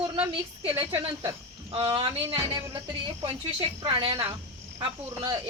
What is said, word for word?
पूर्ण मिक्स केल्याच्या नंतर आम्ही नाही नाही बोललं तरी पंचवीस एक प्राण्यांना हा पूर्ण